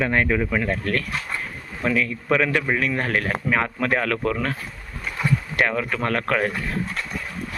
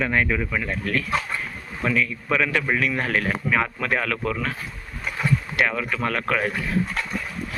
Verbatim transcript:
नाही डेव्हलपमेंट झालेली, पण इथपर्यंत बिल्डिंग झालेल्या आहेत. मी आतमध्ये आलो पूर्ण, त्यावर तुम्हाला कळेल.